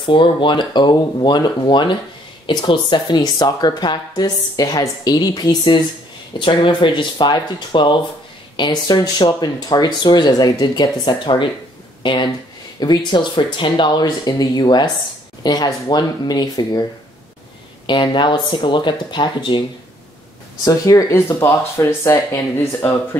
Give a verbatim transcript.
four one zero one one. It's called Stephanie Soccer Practice. It has eighty pieces. It's recommended for ages five to twelve, and it's starting to show up in Target stores, as I did get this at Target, and it retails for ten dollars in the U S, and it has one minifigure. And now let's take a look at the packaging. So here is the box for the set, and it is a pretty